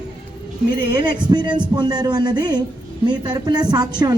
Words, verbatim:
మీరు ఏం ఎక్స్పీరియన్స్ పొందారు అన్నది మీ తరపున సాక్ష్యం.